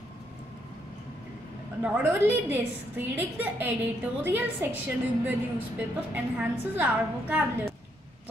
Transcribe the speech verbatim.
Not only this, reading the editorial section in the newspaper enhances our vocabulary.